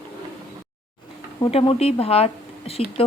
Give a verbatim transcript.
মোটামুটি ভাত সিদ্ধ